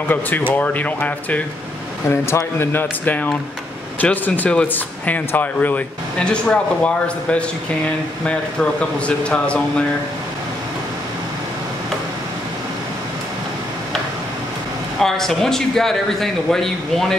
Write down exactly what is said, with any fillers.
Don't go too hard, you don't have to. And then tighten the nuts down just until it's hand tight, really. And just route the wires the best you can. You may have to throw a couple zip ties on there. All right, so once you've got everything the way you want it,